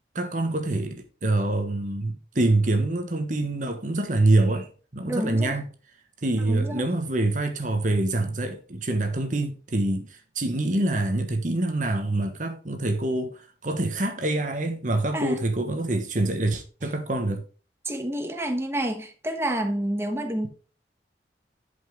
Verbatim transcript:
các con có thể ờ, tìm kiếm thông tin nó cũng rất là nhiều ấy, nó cũng rất là Đúng rồi, nhanh. Thì đúng ờ, nếu rồi. mà về vai trò về giảng dạy truyền đạt thông tin thì chị nghĩ là những cái kỹ năng nào mà các thầy cô có thể khác a i ấy mà các cô À, thầy cô vẫn có thể truyền dạy được cho các con được? chị nghĩ là như này, tức là nếu mà đứng